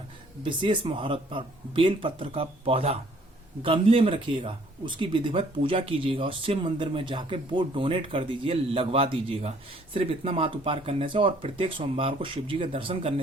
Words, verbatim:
विशेष मुहूर्त पर बेल पत्र का पौधा गमले में रखिएगा, उसकी विधिवत पूजा कीजिएगा और शिव मंदिर में जाके वो डोनेट कर दीजिए, लगवा दीजिएगा। सिर्फ इतना मात्र उपाय करने से और प्रत्येक सोमवार को शिव जी के दर्शन करने